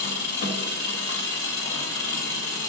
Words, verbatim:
(no speech)